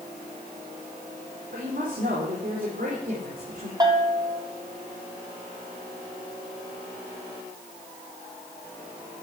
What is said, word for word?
But you must know that there is a great difference between...